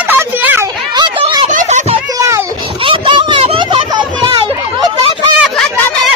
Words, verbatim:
social. Ito nga busa social. Ito nga busa social. Usad na sa